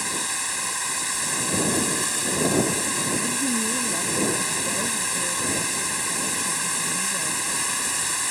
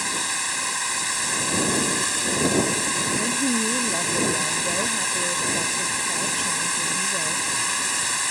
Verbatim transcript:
When he knew and loved it well, very happily expected quiet change when he woke,